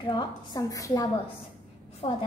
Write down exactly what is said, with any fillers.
draw some flowers. For that,